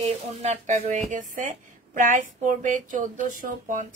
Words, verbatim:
এই ওড়নাটা রয়ে গেছে। প্রাইস পড়বে চোদ্দশো পঞ্চাশ